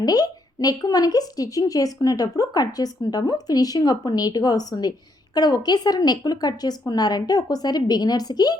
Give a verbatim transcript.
అండి నెక్ మనకి స్టిచ్చింగ్ చేసుకునేటప్పుడు కట్ చేసుకుంటాము, ఫినిషింగ్ అప్పుడు నీట్గా వస్తుంది. ఇక్కడ ఒకేసారి నెక్కులు కట్ చేసుకున్నారంటే ఒక్కోసారి బిగినర్స్కి